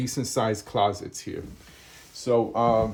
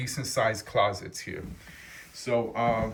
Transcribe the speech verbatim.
decent sized closets here. So um,